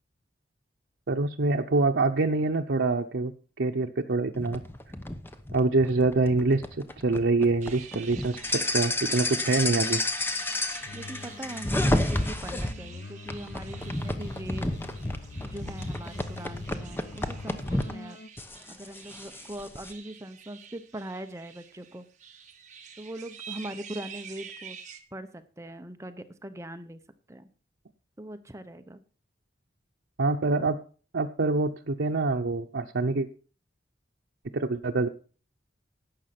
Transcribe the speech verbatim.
पर उसमें अब वो आगे नहीं है ना थोड़ा, कैरियर पे थोड़ा इतना अब जैसे ज़्यादा इंग्लिश चल रही है, इंग्लिश चल रही, संस्कृत का इतना कुछ है नहीं आगे। लेकिन पता है हमें भी पढ़ना चाहिए, क्योंकि हमारी जितने भी वेद जो है हमारे कुरान जो है वो सब संस्कृत में है। अगर हम लोग को अभी भी संस्कृत पढ़ाया जाए बच्चों को, तो वो लोग हमारे पुराने वेद को पढ़ सकते हैं, उनका उसका ज्ञान ले सकते हैं, तो वो अच्छा रहेगा। हाँ पर अब अब पर वो चलते हैं ना, वो आसानी की तरफ ज़्यादा